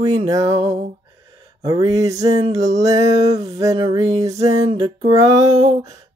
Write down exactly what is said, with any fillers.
we know. A reason to live and a reason to grow.